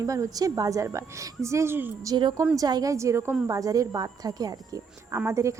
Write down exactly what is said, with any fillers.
বার হচ্ছে বাজার বার, যে যেরকম জায়গায় যেরকম বাজারের বার থাকে আর কি। আমাদের এখানে